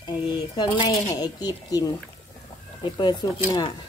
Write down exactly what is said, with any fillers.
ไอ้เครื่องในให้ไอ้กีบกินไปเปิดซุปเนื้อ